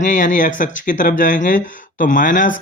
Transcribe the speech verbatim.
यानी एक्स अक्ष की तरफ जाएंगे तो माइनस